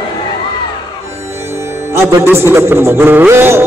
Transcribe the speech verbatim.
ಆ ಬಡ್ಡಿಸಿದಪ್ಪನ ಮಗಳು